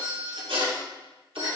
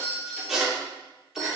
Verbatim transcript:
(no speech)